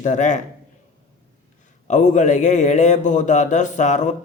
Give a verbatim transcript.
ಅವುಗಳಿಗೆ ಎಳೆಯಬಹುದಾದ ಸಾರ್ವತ್ರಿಕ